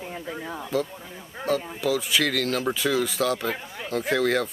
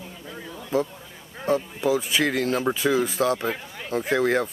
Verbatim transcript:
Standing up. Whoop. Up, boat's cheating. Number two, stop it. Okay, we have